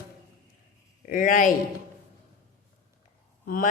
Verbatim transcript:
ழை